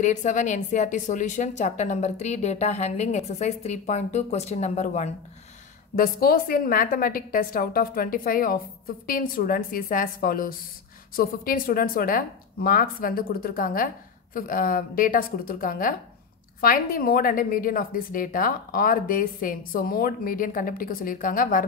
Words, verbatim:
Grade seven N C E R T solution, chapter number three, data handling, exercise three point two, question number one. The scores in mathematics test out of twenty-five of fifteen students is as follows. So fifteen students oda marks vandu kuduthirukanga, uh, data kuduthirukanga. Find the mode and the median of this data. Are they same? So mode, median கண்டுபிடிக்க சொல்லிருக்காங்க.